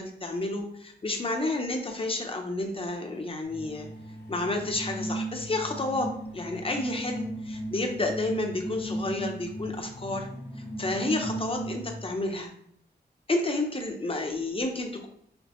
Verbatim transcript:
تعمله، مش معناها إن أنت فاشل أو إن أنت يعني ما عملتش حاجة صح، بس هي خطوات، يعني أي حلم بيبدأ دايمًا بيكون صغير، بيكون أفكار، فهي خطوات أنت بتعملها. أنت يمكن ما يمكن تكون